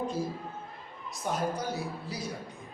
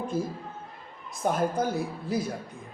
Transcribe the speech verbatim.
की सहायता ले ली जाती है।